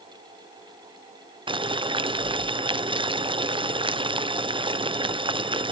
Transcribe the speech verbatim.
(no speech)